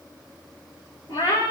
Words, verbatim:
(no speech)